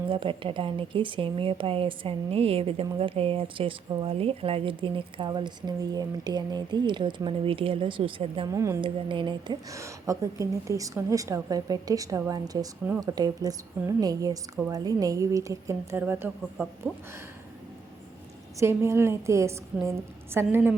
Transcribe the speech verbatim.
పెట్టడానికి సేమియా పాయసాన్ని ఏ విధంగా తయారు చేసుకోవాలి, అలాగే దీనికి కావలసినవి ఏమిటి అనేది ఈరోజు మన వీడియోలో చూసేద్దాము. ముందుగా నేనైతే ఒక గిన్నె తీసుకొని స్టవ్ పై పెట్టి స్టవ్ ఆన్ చేసుకుని ఒక టేబుల్ స్పూన్ నెయ్యి వేసుకోవాలి. నెయ్యి వీటెక్కిన తర్వాత ఒక కప్పు సేమియాలను అయితే వేసుకునేది సన్నని